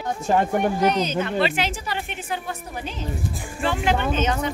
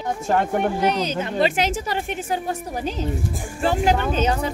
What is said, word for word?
आजकल लेट हुन्छ बट चाहिन्छ तर फेरि सर कस्तो भने ड्रमलाई पनि धेरै असर